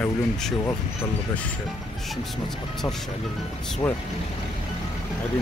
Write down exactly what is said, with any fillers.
نحاولوا نمشيو غير في الظل باش الشمس ما تاثرش على التسويق.